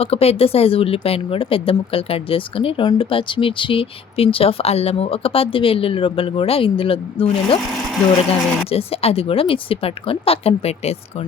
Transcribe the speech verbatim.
ఒక పెద్ద సైజు ఉల్లిపాయను కూడా పెద్ద ముక్కలు కట్ చేసుకొని, రెండు పచ్చిమిర్చి, పించ్ ఆఫ్ అల్లము, ఒక పది వెల్లుల్లి రొబ్బలు కూడా ఇందులో నూనెలో దూరగా వేయించేసి అది కూడా మిక్సీ పట్టుకొని పక్కన పెట్టేసుకోండి.